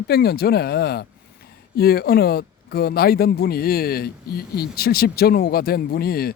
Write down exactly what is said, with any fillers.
백 년 전에 이 어느 그 나이 든 분이 이, 이 칠십 전후가 된 분이